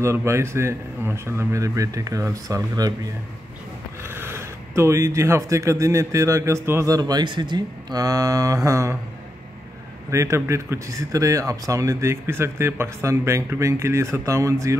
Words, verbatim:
दो हज़ार बाईस से माशाल्लाह मेरे बेटे का आज सालगिरह भी है। तो ये जी हफ्ते का दिन है तेरह अगस्त दो हज़ार बाईस है जी। हाँ, रेट अपडेट कुछ इसी तरह आप सामने देख भी सकते हैं। पाकिस्तान बैंक टू बैंक के लिए सत्तावन जीरो